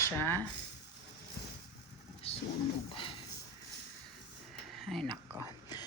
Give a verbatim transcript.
Sunog. Ay nako.